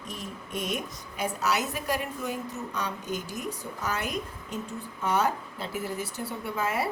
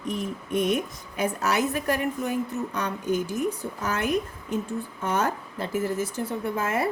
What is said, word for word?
E A, as I is the current flowing through arm A D, so I into R, that is the resistance of the wire,